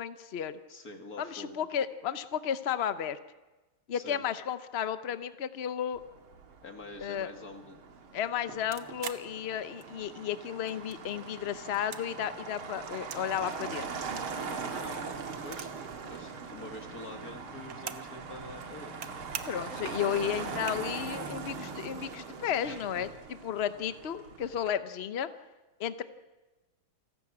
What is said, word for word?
ser. Sim, lá vamos, supor que, vamos supor que esse estava aberto. E Sim. até é mais confortável para mim, porque aquilo... É mais, uh, é mais amplo. É mais amplo e, e, e aquilo é envidraçado e dá, e dá para olhar lá para dentro. Uma vez estou lá dentro, usamos lá para Pronto, e eu ia entrar ali em bicos, de, em bicos de pés, não é? Tipo um ratito, que eu sou levezinha, entre...